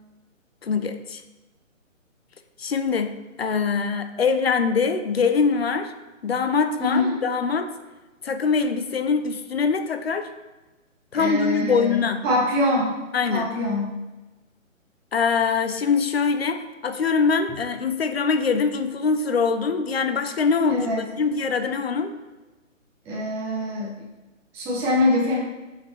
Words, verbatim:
Bunu geç. Şimdi e, evlendi, gelin var, damat var. Hı. Damat takım elbisenin üstüne ne takar? Tam böyle ee, boynuna. Papyon. Aynen. Papyon. Ee, şimdi şöyle atıyorum ben e, Instagram'a girdim, influencer oldum. Yani başka ne olmuş evet. olabilirim? Diğer adı ne onun? Ee, sosyal medya